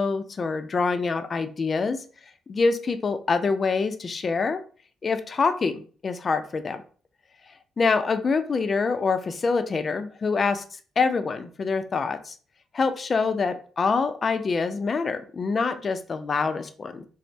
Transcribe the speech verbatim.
notes or drawing out ideas gives people other ways to share if talking is hard for them. Now, a group leader or facilitator who asks everyone for their thoughts helps show that all ideas matter, not just the loudest one.